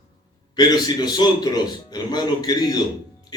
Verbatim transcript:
Pero si nosotros, hermano querido,